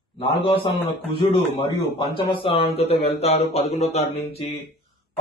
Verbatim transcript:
నాలుగవ స్థానంలో కుజుడు మరియు పంచమ స్థానంతో వెళ్తాడు పదకొండవ తారీఖు నుంచి